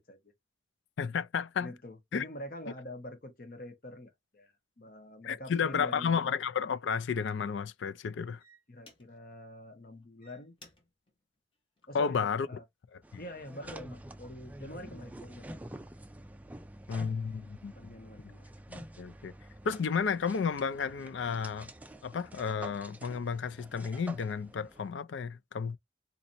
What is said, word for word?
saja. Gitu. Jadi mereka nggak ada barcode generator, nggak ada. Mereka sudah berapa lama mereka beroperasi dengan manual spreadsheet itu? Kira-kira enam bulan. Oh, oh baru. Iya, ya, bahkan baru Januari kemarin. Hmm. Oke, oke. Terus gimana kamu mengembangkan uh, apa? Uh, mengembangkan sistem ini dengan platform apa ya? Kamu